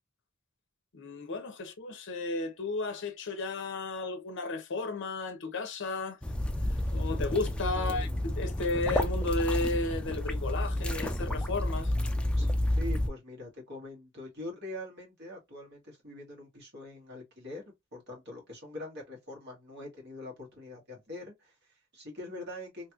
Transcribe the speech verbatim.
Mm, Bueno, Jesús, eh, ¿tú has hecho ya alguna reforma en tu casa? ¿O te gusta este mundo de- del bricolaje, de hacer reformas? Sí, pues mira, te comento. Yo realmente actualmente estoy viviendo en un piso en alquiler, por tanto, lo que son grandes reformas no he tenido la oportunidad de hacer. Sí que es verdad en que en